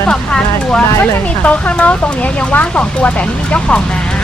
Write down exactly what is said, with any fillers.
สองพาทัวร์ก็จะมีโต๊ะข้างนอกตรงนี้ยังว่างสองตัวแต่นี่มีเจ้าของนะ